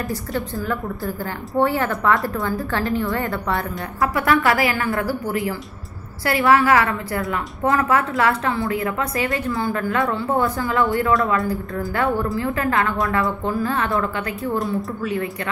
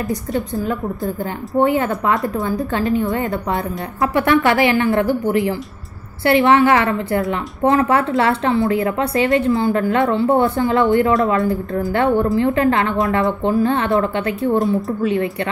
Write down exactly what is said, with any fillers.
டிஸ்கிரிப்ஷன்ல கொடுத்துருக்கிறேன். போய் அதை பார்த்துட்டு வந்து கண்டினியூவாக இதை பாருங்கள். அப்போ தான் கதை என்னங்கிறது புரியும். சரி வாங்க ஆரம்பிச்சிடலாம். போன பாட்டு லாஸ்ட்டாக முடிகிறப்ப சேவேஜ் மவுண்டனில் ரொம்ப வருஷங்களாக உயிரோடு வாழ்ந்துக்கிட்டு இருந்த ஒரு மியூட்டன்ட் அனகோண்டாவை கொன்று அதோட கதைக்கு ஒரு முற்றுப்புள்ளி வைக்கிறான்.